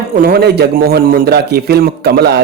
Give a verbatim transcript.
उन्होंने जगमोहन मुंद्रा की फिल्म कमला